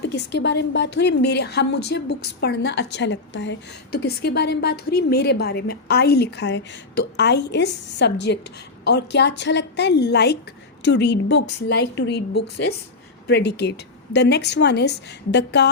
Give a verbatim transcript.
पे किसके बारे में बात हो रही है? मेरे हम मुझे बुक्स पढ़ना अच्छा लगता है, तो किसके बारे में बात हो रही है? मेरे बारे में। आई लिखा है तो आई इज़ सब्जेक्ट। और क्या अच्छा लगता है? Like to read books, like to read books is predicate. The next one is the car